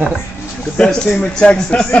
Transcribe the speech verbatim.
The best team in Texas.